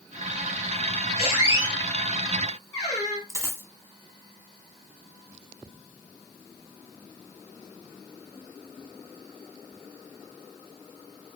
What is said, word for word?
(no speech)